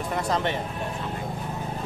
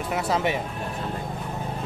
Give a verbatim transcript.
Setengah sampai ya?